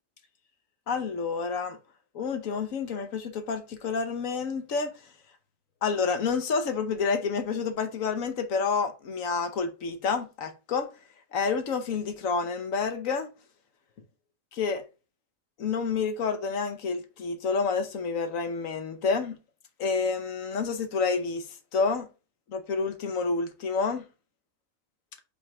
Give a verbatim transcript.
Allora, un ultimo film che mi è piaciuto particolarmente. Allora, non so se proprio direi che mi è piaciuto particolarmente, però mi ha colpita, ecco. È l'ultimo film di Cronenberg, che non mi ricordo neanche il titolo, ma adesso mi verrà in mente. Ehm, non so se tu l'hai visto, proprio l'ultimo, l'ultimo.